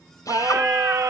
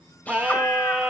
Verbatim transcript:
Bye